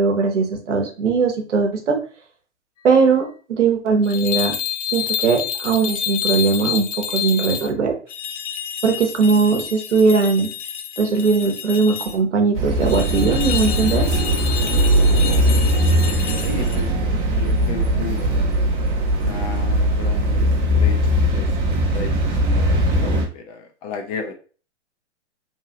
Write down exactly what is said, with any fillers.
gracias a Estados Unidos y todo esto, pero de igual manera siento que aún es un problema un poco sin resolver, porque es como si estuvieran resolviendo el problema con pañitos de agua tibia, ¿me voy a entender? Ah, probablemente tres países no van a volver a, a la guerra.